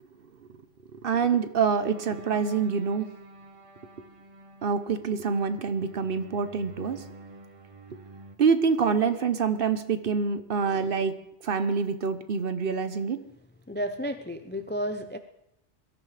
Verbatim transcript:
And uh, it's surprising, you know, how quickly someone can become important to us. Do you think online friends sometimes became uh, like family without even realizing it? Definitely, because